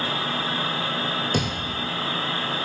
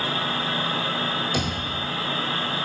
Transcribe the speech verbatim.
(no speech)